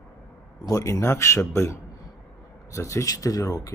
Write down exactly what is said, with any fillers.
Бо інакше би за ці чотири роки